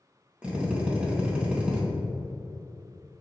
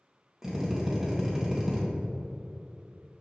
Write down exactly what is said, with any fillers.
(no speech)